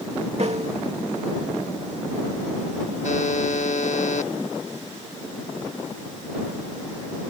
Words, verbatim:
(no speech)